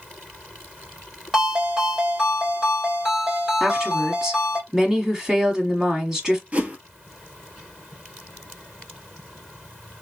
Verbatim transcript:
Afterwards, many who failed in the mines drifted.